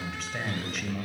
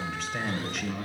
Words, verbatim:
understand what she